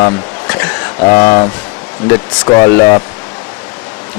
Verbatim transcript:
um, uh, let's call uh,